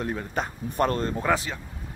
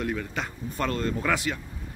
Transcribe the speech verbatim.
de libertad, un faro de democracia,